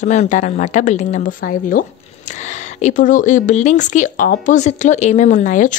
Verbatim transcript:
మాత్రమే ఉంటారనమాట building number ఫైవ్లో. ఇప్పుడు ఈ బిల్డింగ్స్కి ఆపోజిట్లో ఏమేమి ఉన్నాయో